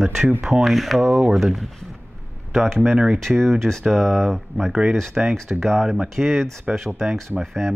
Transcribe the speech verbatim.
The two point oh or the documentary two, just uh, my greatest thanks to God and my kids, special thanks to my family.